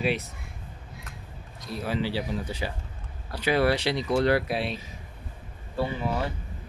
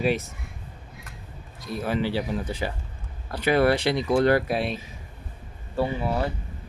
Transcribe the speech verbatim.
Guys, i-on na dyan na to siya. Actually wala siya ni color kay tungod